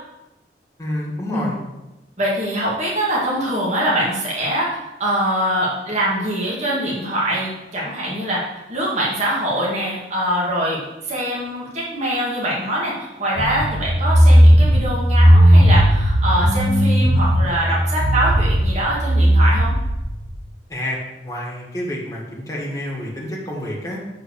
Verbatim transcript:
Ừm, đúng rồi. Vậy thì hổng biết á là thông thường á là bạn sẽ, ờ, làm gì ở trên điện thoại? Chẳng hạn như là lướt mạng xã hội nè, ờ, rồi xem check mail như bạn nói nè. Ngoài ra á thì bạn có xem những cái video ngắn hay là, ờ, xem phim hoặc là đọc sách, báo truyện gì đó ở trên điện thoại hông? À, ngoài cái việc mà kiểm tra email vì tính chất công việc á